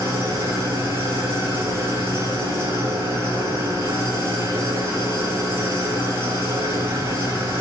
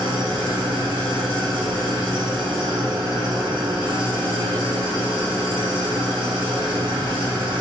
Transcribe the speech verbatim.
(no speech)